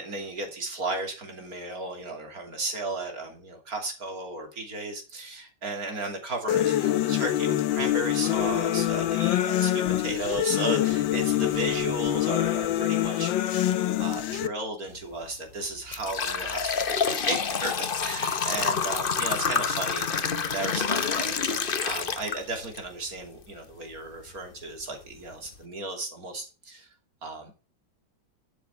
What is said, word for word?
and then you get these flyers come in the mail. You know, they're having a sale at um, you know Costco or P J's, and and on the cover is you know, the turkey with the cranberry sauce, uh, the uh, sweet potatoes. So it's the visuals are, are pretty much uh, drilled into us that this is how the meal has to be prepared. And um, you know, it's kind of funny in that respect. Um, I, I definitely can understand you know the way you're referring to it. It's like you know the meal is almost. Um,